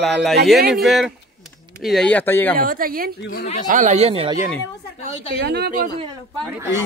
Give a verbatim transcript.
La, la, la Jennifer. Jenny. Y de ahí hasta llegamos. ¿Y la otra Jenny? Ah, la Jenny, la Jenny. Que yo no me puedo subir a los palos.